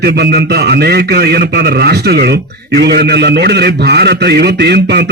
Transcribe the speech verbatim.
ಬಂದಂತ ಅನೇಕ ಏನಪ್ಪಾ ಅಂದ್ರೆ ರಾಷ್ಟ್ರಗಳು ಇವುಗಳನ್ನೆಲ್ಲ ನೋಡಿದ್ರೆ ಭಾರತ ಇವತ್ತು ಏನಪ್ಪಾ ಅಂತ